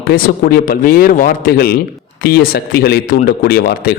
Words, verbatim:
பேசக்கூடிய பல்வேறு வார்த்தைகள் தீய சக்திகளை தூண்டக்கூடிய வார்த்தைகள்.